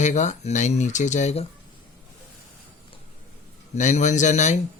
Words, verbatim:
रहेगा, नाइन नीचे जाएगा, नाइन वन जा नाइन,